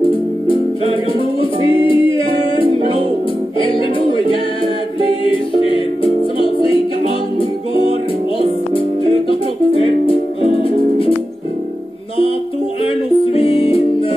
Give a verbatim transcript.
För jag mot C N O eller något jävligt shit som alltså inte angår oss utan proxer. NATO är nog svin.